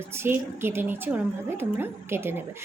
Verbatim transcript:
কেটে নিচ্ছি, ওরমভাবে তোমরা কেটে নেবে।